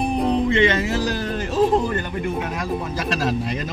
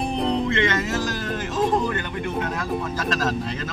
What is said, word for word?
อย่าอย่างนั้นเลยโอ้เดี๋ยวเราไปดูกันนะครับลูกบอลยักษ์ขนาดไหนกัน